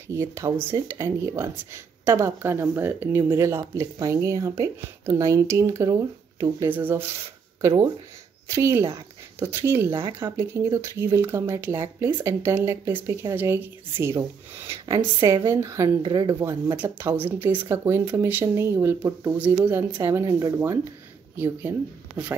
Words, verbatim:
ये thousand and ये once, तब आपका नंबर न्यूमरल आप लिख पाएंगे यहाँ पे। तो nineteen crore, to places of crore, three lakh, तो थ्री लाख आप लिखेंगे तो three will come eight lakh place and ten lakh place पे क्या आ जाएगी, zero. And seven hundred one, मतलब थाउजेंड प्लेस का कोई इन्फॉर्मेशन नहीं, you will put two zeros and seven hundred one you can write.